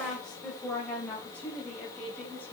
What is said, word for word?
Perhaps before I had an opportunity at the dignity